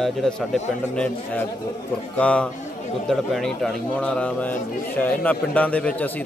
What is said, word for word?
ਜਿਹੜੇ ਸਾਡੇ ਪਿੰਡ ਨੇ ਕੁਰਕਾ, ਗੁੱਦੜ ਪੈਣੀ, ਟਾਣੀ ਮੋਹਣਾ ਰਾਮ ਹੈ, ਨੂਰਸ਼ਾ, ਇਹਨਾਂ ਪਿੰਡਾਂ ਦੇ ਵਿੱਚ ਅਸੀਂ